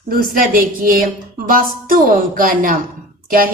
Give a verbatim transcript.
दूसरा देखिए वस्तुओं का नाम, क्या है